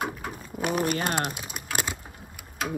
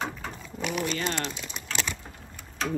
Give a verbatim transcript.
Oh yeah.